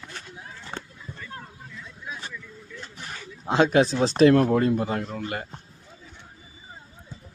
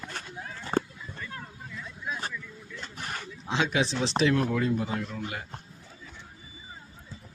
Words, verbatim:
Akash first டைமாக bowling போடுறாங்க கிரவுண்டில்.